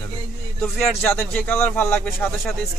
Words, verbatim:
তো ভিউয়ার যাদের যে কালার ভালো লাগবে সাথে সাথে